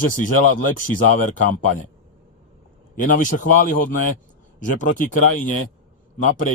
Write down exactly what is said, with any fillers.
si želať lepší záver kampane. Je navyše chválihodné, že proti krajine napriek